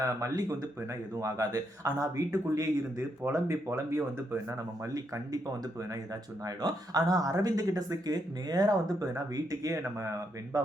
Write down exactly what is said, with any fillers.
மல்லிக்கு வந்து போயின்னா எதுவும் ஆகாது. ஆனால் வீட்டுக்குள்ளேயே இருந்து புலம்பி புலம்பியே வந்து போயின்னா நம்ம மல்லி கண்டிப்பாக வந்து போயின்னா ஏதாச்சும் ஒன்று ஆகிடும். ஆனால் அரவிந்த் கிட்ட சிக்கு நேராக வந்து போயின்னா வீட்டுக்கே நம்ம வெண்பா